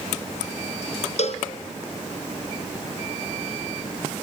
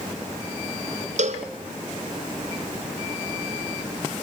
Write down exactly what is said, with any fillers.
(no speech)